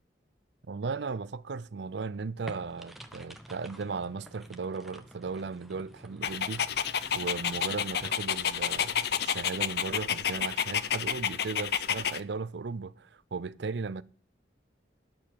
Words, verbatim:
والله انا بفكر في موضوع ان انت ت- تقدم على ماستر في دولة بر... في دولة من دول الاتحاد الاوروبي. وبمجرد ما تاخد ال- الشهادة من بره فانت كده معاك شهادة اتحاد اوروبي، تقدر تشتغل في اي دولة في اوروبا. وبالتالي لما